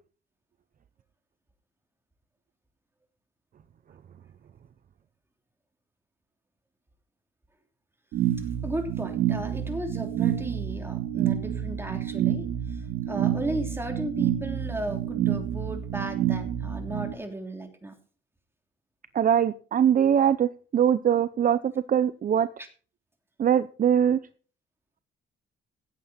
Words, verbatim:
A good point. Uh, it was uh, pretty uh, n- different actually. Uh, only certain people uh, could uh, vote back then, uh, not everyone like now. Right, and they had those uh, philosophical what were there.